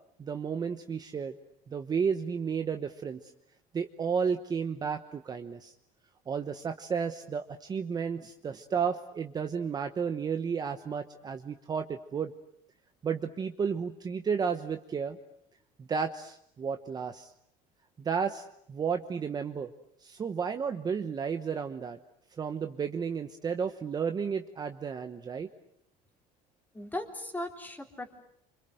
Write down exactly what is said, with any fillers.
the moments we shared, the ways we made a difference, they all came back to kindness. All the success, the achievements, the stuff, it doesn't matter nearly as much as we thought it would. But the people who treated us with care, that's what lasts. That's what we remember. So why not build lives around that from the beginning instead of learning it at the end, right? That's such a practical